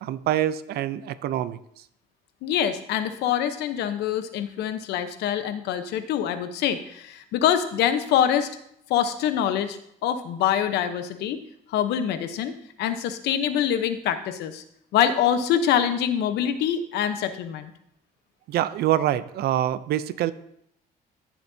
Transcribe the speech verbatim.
empires, and economics. Yes, and the forest and jungles influence lifestyle and culture too, I would say. Because dense forests foster knowledge of biodiversity, herbal medicine, and sustainable living practices, while also challenging mobility and settlement. Yeah, you are right. Uh, basically,